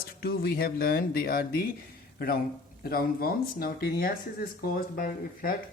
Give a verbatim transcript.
two we have learned they are the round roundworms. Now teniasis is caused by a flat